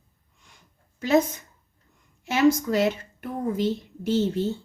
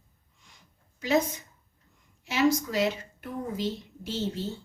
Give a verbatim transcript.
plus m square two v dv